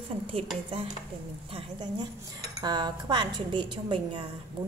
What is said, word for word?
phần thịt này ra để mình thải ra nhé. À, các bạn chuẩn bị cho mình à, bún